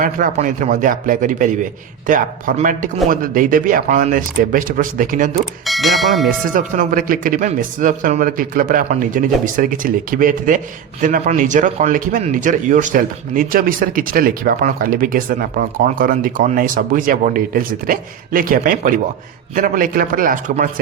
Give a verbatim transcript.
Format आप apply करेंगे। तो फर्माट को मुझे देदेवी आपने स्टेप बाय स्टेप प्रोसेस देखी नियंतु। देन आप मेसेज ऑप्शन उपर क्लिक करेंगे। मेसेज ऑप्शन उपर क्लिक कला आप निज निज विषय किसी लिखे ये। देन आप निजर कौन लिखे निजर योर सेल्फ निज विषय किसी लिखे आप क्वालिफिकेशन आप कौन करती कौन ना सबकि आप डिटेल्स लिखापी पड़ो। देन आप लिखला लास्ट को